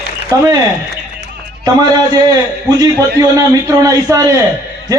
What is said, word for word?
તમે તમારા જે પૂંજીપતિઓના મિત્રોના ઈશારે